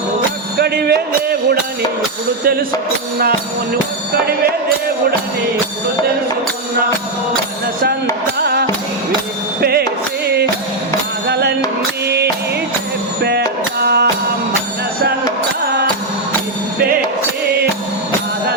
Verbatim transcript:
ఒక్కడివే దేవుడని ఇప్పుడు తెలుసుకున్నాము, ఒక్కడివే దేవుడని ఇప్పుడు తెలుసుకున్నాము. మనసంతా విప్పేసి బాధలన్నీ చెప్పేద్దాం, మనసంతా విప్పేసి